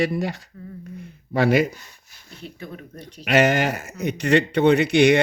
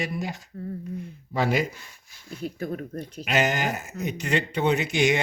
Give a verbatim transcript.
പിന്നെ വന്ന് ഇട്ട് കൊടുക്കുകയൊക്കെ